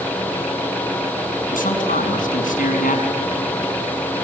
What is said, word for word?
Something I'm just gonna stare it at.